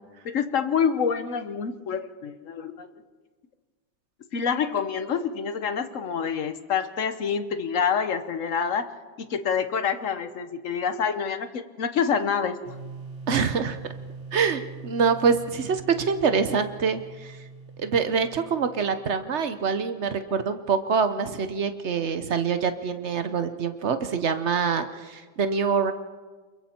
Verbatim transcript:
Pero está muy buena y muy fuerte, la verdad. Sí la recomiendo si tienes ganas como de estarte así intrigada y acelerada y que te dé coraje a veces y que digas, ay, no, ya no quiero, no quiero usar nada de esto. No, pues sí se escucha interesante. De, de hecho, como que la trama igual y me recuerda un poco a una serie que salió ya tiene algo de tiempo, que se llama The New Order.